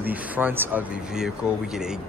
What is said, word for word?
The front of the vehicle, we get a